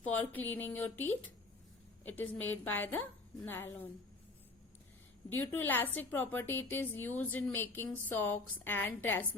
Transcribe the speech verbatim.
for cleaning your teeth. It is made by the nylon. Due to elastic property, it is used in making socks and dress